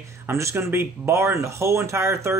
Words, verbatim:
I'm just going to be barring the whole entire third